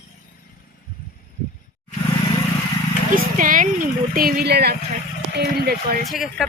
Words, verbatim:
Stand নিব, টেবিলে রাখার, টেবিল ডেকোরেশন।